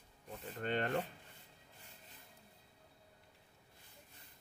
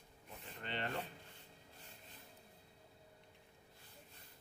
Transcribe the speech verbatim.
বটে ধরে গেল।